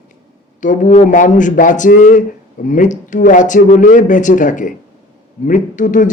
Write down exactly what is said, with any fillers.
তবুও মানুষ বাঁচে, মৃত্যু আছে বলে বেঁচে থাকে। মৃত্যু তো